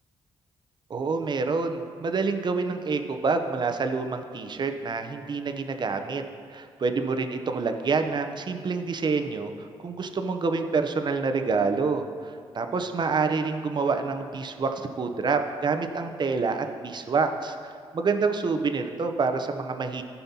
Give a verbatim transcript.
Oo, meron. Madaling gawin ng eco bag mula sa lumang t-shirt na hindi na ginagamit. Pwede mo rin itong lagyan ng simpleng disenyo kung gusto mong gawing personal na regalo. Tapos maaari rin gumawa ng beeswax food wrap gamit ang tela at beeswax. Magandang souvenir to para sa mga mahilig